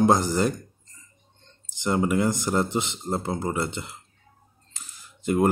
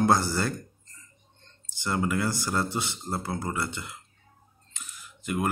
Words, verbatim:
tambah Z sama dengan seratus delapan puluh derajat.